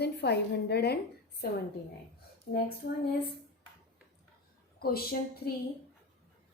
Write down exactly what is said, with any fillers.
five hundred seventy-nine. Next one is question three.